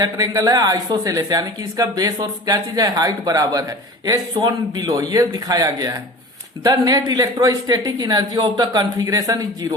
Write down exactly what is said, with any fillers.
Triangle है isosceles, यानी कि इसका बेस और क्या चीज है, हाइट बराबर है, एज शोन बिलो, ये दिखाया गया है। The net electrostatic energy of the configuration is zero.